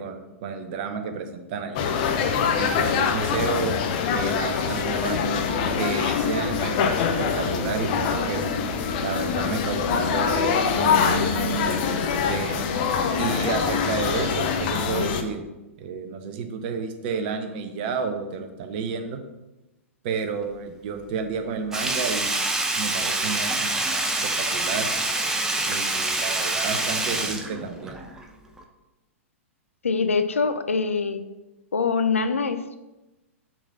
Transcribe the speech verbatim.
con, con el drama que presentan ahí. No sé si tú te viste el anime y ya o te lo estás leyendo, pero yo estoy al día con el manga y me parece espectacular y la verdad bastante triste también. Sí, de hecho, eh, con Nana es